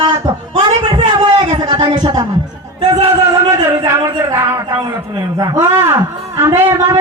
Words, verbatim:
অনেক ফেরা বয়ে গেছে কাতানের সাথে আমার। তে যা যা আমার ধরে আমার ধরে আমার টাউন তুমি যা। আমরা এর